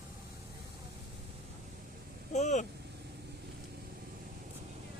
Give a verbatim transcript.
Oh.